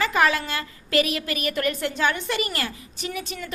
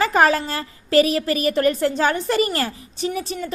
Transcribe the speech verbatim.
காலங்க. பெரிய பெரிய தொழில் செஞ்சாலும் சரிங்க, சின்ன சின்ன